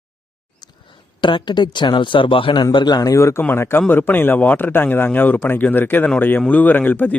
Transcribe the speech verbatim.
Tractor tech channel சார்பாக நண்பர்கள் அனைவருக்கும் வணக்கம். விற்பனையில் வாட்டர் டேங்க் தாங்க விற்பனைக்கு வந்திருக்கு. இதனுடைய முழு விவரங்கள் பற்றி